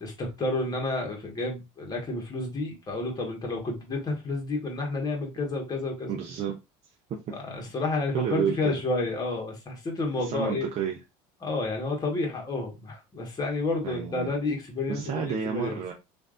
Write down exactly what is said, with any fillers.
استكتروا ان انا جايب الاكل بالفلوس دي، فاقول له طب انت لو كنت اديتنا الفلوس دي كنا احنا نعمل كذا وكذا وكذا. بالظبط. الصراحه يعني فكرت فيها جدا. شويه، اه بس حسيت بس الموضوع ايه. منطقية. اه يعني هو طبيعي حقهم بس يعني برضه ده ده أيوة. دي بس اكسبيرينس ودي عادي، هي اكسبيرينس. مرة